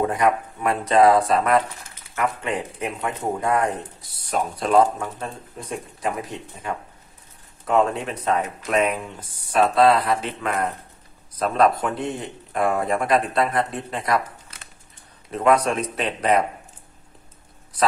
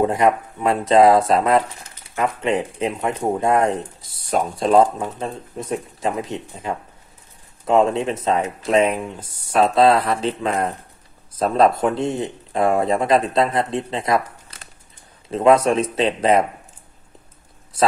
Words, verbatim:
นะครับมันจะสามารถอัปเกรด เอ็ม พอยต์ ทู ได้สองสล็อตมั้งถ้ารู้สึกจำไม่ผิดนะครับก็ตอนนี้เป็นสายแปลง ซาต้า Hard Disk มาสำหรับคนที่เอ่ออยากต้องการติดตั้ง Hard Disk นะครับหรือว่า Solid State แบบ